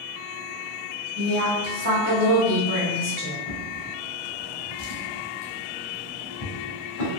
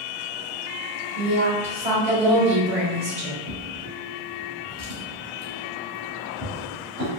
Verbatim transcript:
We have to sunk a little deeper in this tube.